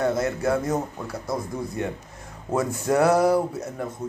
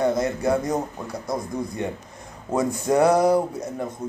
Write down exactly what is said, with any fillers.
غير كاميو والكاطورز دوزيام، ونساو بان الخيول